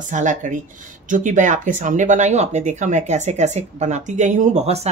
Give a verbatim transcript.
मसाला कड़ी जो कि मैं आपके सामने बनाई हूँ। आपने देखा मैं कैसे कैसे बनाती गई हूँ, बहुत सारा